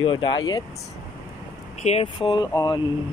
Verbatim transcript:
your diet, careful on